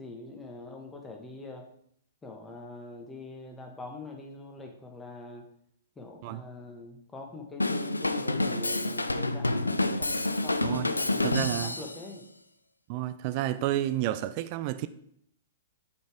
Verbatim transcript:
Thì, ờ, ông có thể đi, ờ, kiểu, ờ, đi đá bóng này, đi du lịch hoặc là, kiểu, Rồi. ờ, có một cái gì gì đấy để thư giãn ở trong trong sau Đúng rồi, khi làm thật việc ra áp là lực ấy. đúng rồi, thật ra thì tôi nhiều sở thích lắm về thi